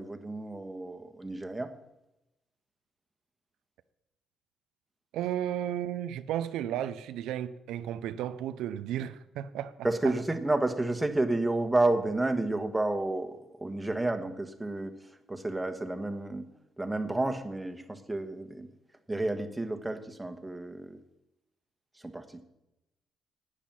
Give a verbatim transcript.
Vaudou au, au Nigeria? Euh, je pense que là, je suis déjà in- incompétent pour te le dire. Parce que je sais, non, parce que je sais qu'il y a des Yoruba au Bénin et des Yoruba au, au Nigeria. Donc, est-ce que, bon, c'est la, c'est la même, la même branche, mais je pense qu'il y a des, des réalités locales qui sont un peu, qui sont parties.